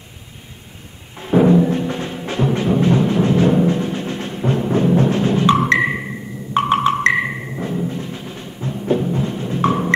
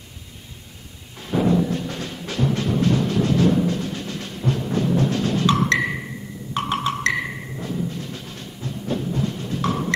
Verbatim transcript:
(no speech)